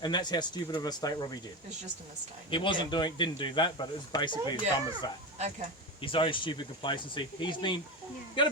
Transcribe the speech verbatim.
And that's how stupid of a mistake Robbie did. It's just a mistake. He wasn't yeah. doing, didn't do that, but it was basically as yeah. dumb as that. Okay. His own stupid complacency. He's been... Yeah.